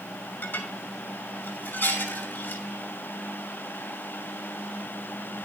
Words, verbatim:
(no speech)